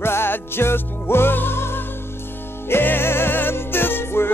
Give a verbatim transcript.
Right, just one in this world.